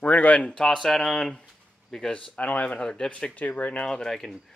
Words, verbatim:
we're going to go ahead and toss that on because I don't have another dipstick tube right now that I can